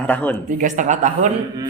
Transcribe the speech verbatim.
tahun tiga setengah tahun mm-hmm.